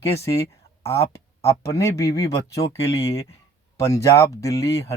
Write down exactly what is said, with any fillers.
तरीके से आप अपने बीवी बच्चों के लिए पंजाब, दिल्ली,